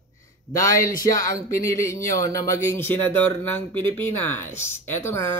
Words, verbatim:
Dahil siya ang pinili nyo na maging senador ng Pilipinas. Eto na.